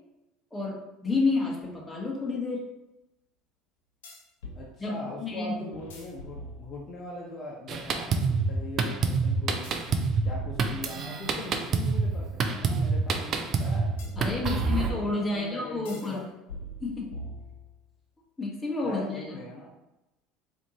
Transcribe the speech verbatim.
और धीमी आँच पे पका लो थोड़ी देर। अच्छा, जब उसको आप जो मैं बोलते हैं घो घोटने वाला जो अ, बताया ना ये बेसन को क्या कुछ भी लाना तो उसको मिक्सिंग भी तो कर सकते हैं ना, मेरे पास नहीं होता है। अरे मिक्सी में तो उड़ जाएगा वो ऊपर। मिक्सी में उड़ वो तो जाएगा। उड़ेगा ना।